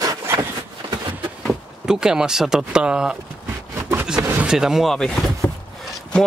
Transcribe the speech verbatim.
tukemassa tota, sitä muovi